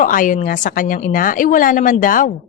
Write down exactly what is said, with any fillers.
Pero ayon nga sa kanyang ina ay wala naman daw.